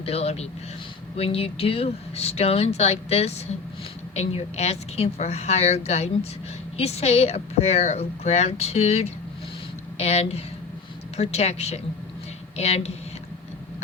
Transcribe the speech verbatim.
ability. When you do stones like this and you're asking for higher guidance, you say a prayer of gratitude and protection. And